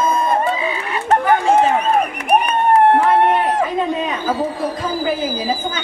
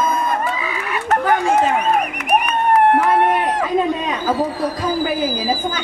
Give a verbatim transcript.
Mami, I know. I book to come bringing in a